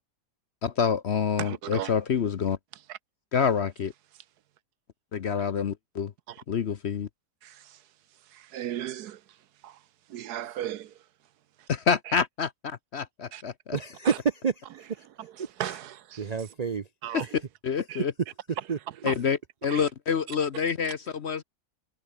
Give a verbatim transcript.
I thought um X R P was going to skyrocket. They got out of them legal, legal fees. Hey, listen, we have faith. We have faith. Hey, they, they look, they look, they had so much